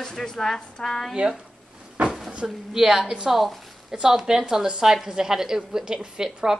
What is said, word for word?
Posters last time. Yep. So yeah, it's all it's all bent on the side because it had it, it didn't fit properly.